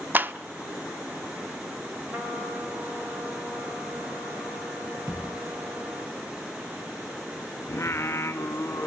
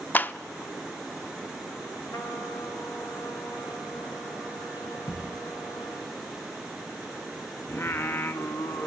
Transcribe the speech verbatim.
(no speech)